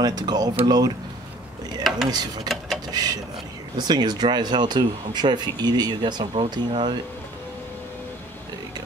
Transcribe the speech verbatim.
it to go overload. But yeah, let me see if I can get this shit out of here. This thing is dry as hell too. I'm sure if you eat it, you'll get some protein out of it. There you go.